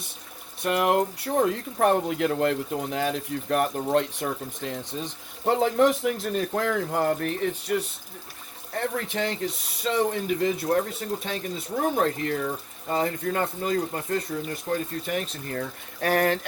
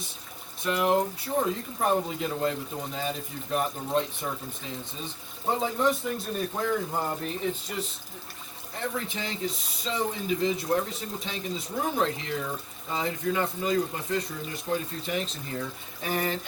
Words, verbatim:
So, sure, you can probably get away with doing that if you've got the right circumstances. But like most things in the aquarium hobby, it's just, every tank is so individual. Every single tank in this room right here, uh, and if you're not familiar with my fish room, there's quite a few tanks in here. And